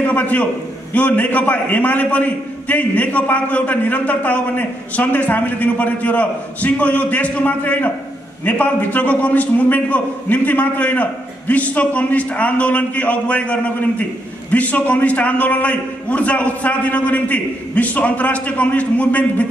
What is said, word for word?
नेकपा थियो यो नेकपा एमाले पनि त्यही नेकपाको एउटा निरन्तरता हो भन्ने सन्देश हामीले दिनुपर्ने थियो। र सिङ्गो यो देशको मात्रै होइन, नेपाल भित्रको कम्युनिस्ट मुभमेन्टको निम्ति मात्र होइन, विश्व कम्युनिस्ट आन्दोलनकै अगुवाई गर्नको निम्ति, विश्व कम्युनिस्ट आन्दोलनलाई ऊर्जा उत्साह दिनको निम्ति, विश्व अन्तर्राष्ट्रिय कम्युनिस्ट मुभमेन्ट